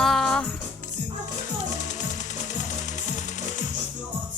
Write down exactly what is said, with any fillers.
Aa.